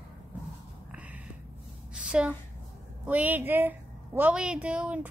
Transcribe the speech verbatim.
So we did what we do in